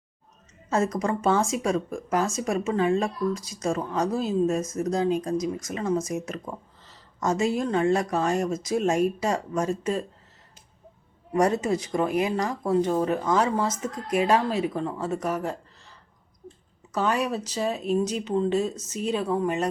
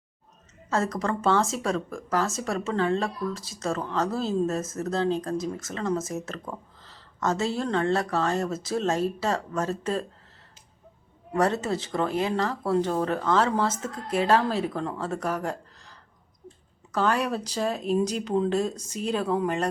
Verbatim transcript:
அதுக்கப்புறம் பாசிப்பருப்பு பாசிப்பருப்பு நல்லா குளிர்ச்சி தரும். அதுவும் இந்த சிறுதானிய கஞ்சி மிக்ஸில் நம்ம சேர்த்துருக்கோம். அதையும் நல்லா காய வச்சு லைட்டாக வறுத்து வறுத்து வச்சுக்கிறோம். ஏன்னா கொஞ்சம் ஒரு ஆறு மாதத்துக்கு கெடாமல் இருக்கணும். அதுக்காக காய வச்ச இஞ்சி பூண்டு சீரகம் மிளகு